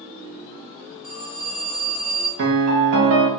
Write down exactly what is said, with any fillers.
(no speech)